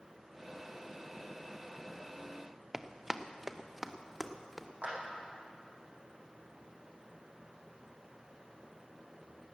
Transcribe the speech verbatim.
(no speech)